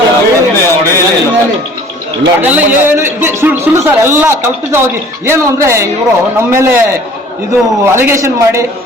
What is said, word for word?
ಸುಳ್ಳು ಸರ್, ಎಲ್ಲ ಕಲ್ಪಿತವಾಗಿ. ಏನು ಅಂದ್ರೆ ಇವರು ನಮ್ಮ ಮೇಲೆ ಇದು ಅಲಿಗೇಷನ್ ಮಾಡಿ